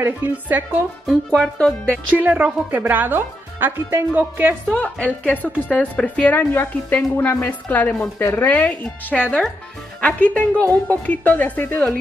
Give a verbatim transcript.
perejil seco, un cuarto de chile rojo quebrado. Aquí tengo queso, el queso que ustedes prefieran. Yo aquí tengo una mezcla de Monterrey y cheddar. Aquí tengo un poquito de aceite de oliva